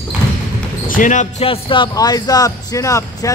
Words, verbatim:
Chin up, chest up, eyes up, chin up, chest